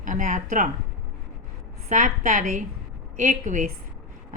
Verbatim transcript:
અને આ ત્રણ. સાત તારે એકવીસ